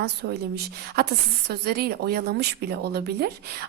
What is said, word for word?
söylemiş, hatta sizi sözleriyle oyalamış bile olabilir.